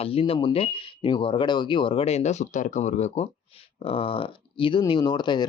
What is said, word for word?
ಅಲ್ಲಿಂದ ಮುಂದೆ ನೀವು ಹೊರಗಡೆ ಹೋಗಿ ಹೊರಗಡೆಯಿಂದ ಸುತ್ತ ಹರ್ಕೊಂಬರ್ಬೇಕು. ಇದು ನೀವು ನೋಡ್ತಾ ಇದ್ದೀರ